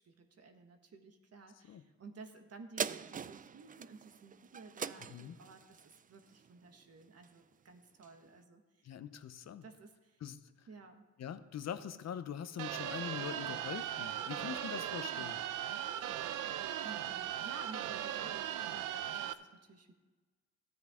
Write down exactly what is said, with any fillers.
Spirituelle natürlich, klar. So. Und das dann die Frieden und diese Liebe da in dem Ort, das ist wirklich wunderschön. Also ganz toll. Also Ja, interessant. das ist, Du s ja. ja, du sagtest grade, du hast damit schon einigen Leuten geholfen. Wie kann ich mir das vorstellen? Ähm, ja, mittlerweile, äh, hat sich natürlich